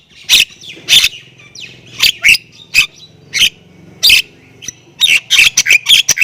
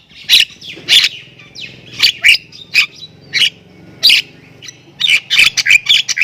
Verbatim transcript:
(no speech)